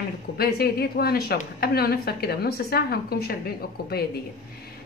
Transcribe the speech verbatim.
نعمل الكوبايه زي ديت وهنشربها قبل ما نفطر كده بنص ساعه هنكون شاربين الكوبايه ديت.